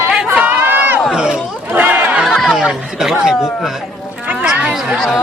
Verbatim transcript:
เออที่แปลว่าไข่มุกนะใช่ใช่ใช่